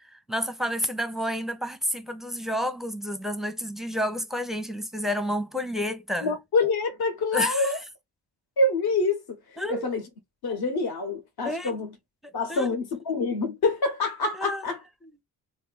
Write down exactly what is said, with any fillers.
Nossa falecida avó ainda participa dos jogos, dos- das noites de jogos com a gente. Eles fizeram uma Uma ampulheta. punheta com ela, eu vi isso. Eu falei, gente, isso é genial. Acho que eu vou façam isso comigo.